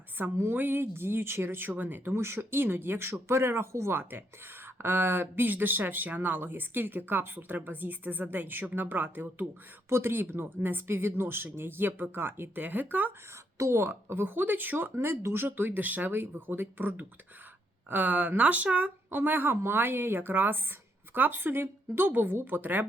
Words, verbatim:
самої діючої речовини. Тому що іноді, якщо перерахувати більш дешевші аналоги, скільки капсул треба з'їсти за день, щоб набрати оту потрібну неспіввідношення Є Пе Ка і Де Ге Ка, то виходить, що не дуже той дешевий виходить продукт. Наша омега має якраз в капсулі добову потребу